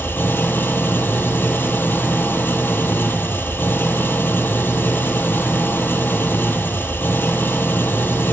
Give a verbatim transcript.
(no speech)